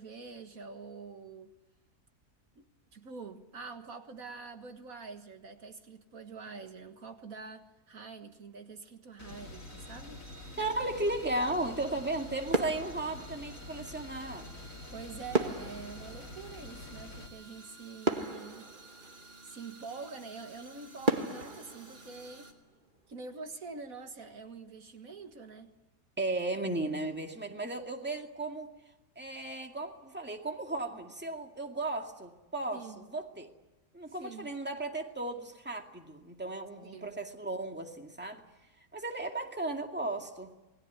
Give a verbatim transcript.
cerveja ou tipo, ah, um copo da Budweiser, daí tá escrito Budweiser, um copo da Heineken, daí tá escrito Heineken, sabe? Olha que legal! Então tá vendo? Temos aí um hobby também de colecionar. Pois é, é uma loucura isso, né? Porque a gente se, se empolga, né? Eu, eu não me empolgo tanto assim, porque que nem você, né? Nossa, é um investimento, né? É, menina, é um investimento, mas eu, eu vejo como, é, igual eu falei, como hobby. Se eu, eu gosto, posso, Sim. vou ter. Como Sim. eu te falei, não dá pra ter todos rápido. Então é um, um processo longo, assim, sabe? Mas é, é bacana, eu gosto.